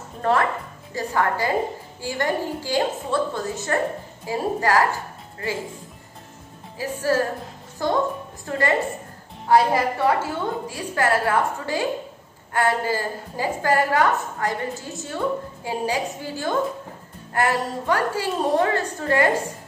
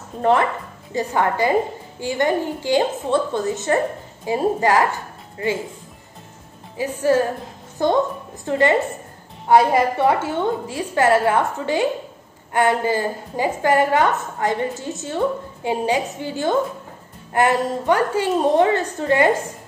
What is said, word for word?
not disheartened. Even he came fourth position in that race. It's, uh, so students, I have taught you these paragraphs today, and uh, next paragraph I will teach you in next video. And one thing more, students,